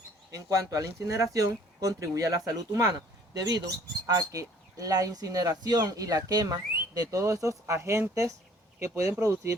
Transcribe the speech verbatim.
En cuanto a la incineración, contribuye a la salud humana, debido a que la incineración y la quema de todos esos agentes que pueden producir